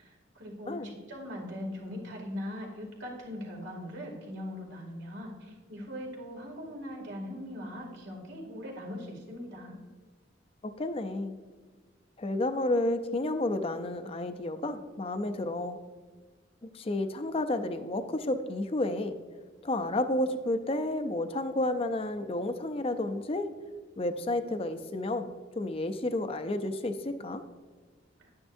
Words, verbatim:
그리고 응. 직접 만든 종이탈이나 윷 같은 결과물을 기념으로 나누면 이후에도 한국 문화에 대한 흥미와 기억이 오래 남을 수 있습니다. 그렇겠네. 결과물을 기념으로 나누는 아이디어가 마음에 들어. 혹시 참가자들이 워크숍 이후에 더 알아보고 싶을 때 뭐 참고할 만한 영상이라든지 웹사이트가 있으면 좀 예시로 알려줄 수 있을까?